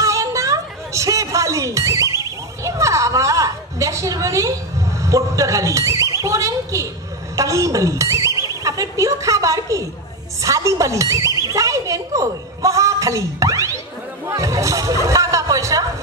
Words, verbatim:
মায়ের নাম শেফালি। এ বাবা, দেশের বাড়ি পট্টখালি। পড়েন কি? তালিবালি। আপনার প্রিয় খাবার কি? সালিবালি। যাইবেন কই? মহাখালী। টাকা পয়সা